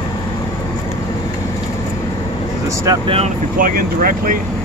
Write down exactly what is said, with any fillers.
This is a step down. If you plug in directly,